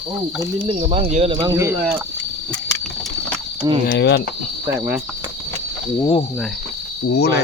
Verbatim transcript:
โอ้มันนิดนึงกระมังเยอะเลยมั้งพี่ยังไงเพื่อนแตกไหมโอ้ไหนโอ้เลย